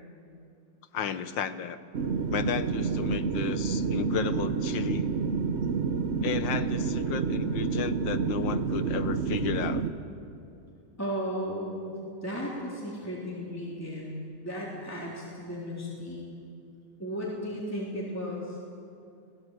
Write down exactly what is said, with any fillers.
I understand that. My dad used to make this incredible chili. It had this secret ingredient that no one could ever figure out. Oh, that secret ingredient that adds to the mystique. What do you think it was?